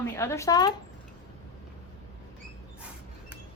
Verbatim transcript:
On the other side.